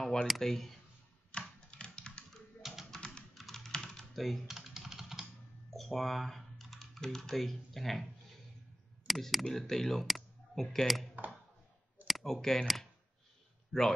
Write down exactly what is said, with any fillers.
quality quality chẳng hạn, visibility luôn. Ok ok nè. Rồi